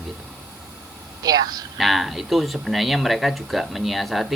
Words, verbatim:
gitu. Ya. Nah, itu sebenarnya mereka juga menyiasati